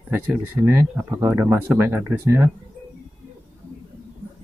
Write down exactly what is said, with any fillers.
Kita cek di sini apakah udah masuk M A C address-nya.